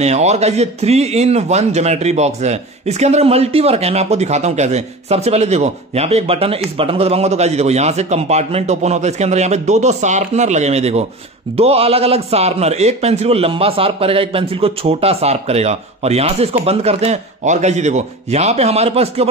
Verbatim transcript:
और गाइस ये three in one geometry box है, इसके अंदर मल्टी वर्क है। मैं आपको दिखाता हूं कैसे। सबसे पहले देखो यहाँ पे एक बटन है, इस बटन को दबाऊंगा तो गाइस देखो यहाँ से कंपार्टमेंट ओपन होता है। इसके अंदर यहाँ पे दो दो शार्पनर लगे हुए, देखो दो अलग अलग शार्पनर, एक पेंसिल को लंबा शार्प करेगा, एक पेंसिल को छोटा शार्प करेगा। और यहां से इसको बंद करते हैं और गाइस ये देखो यहाँ पे हमारे पास इसके ऊपर